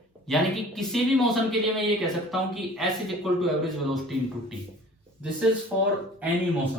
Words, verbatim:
यानी कि किसी भी मोशन के लिए मैं ये कह सकता हूं कि s is equal to average velocity into t. This is for any motion.